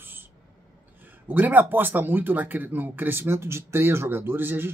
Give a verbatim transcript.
O Grêmio aposta muito no crescimento de três jogadores e a gente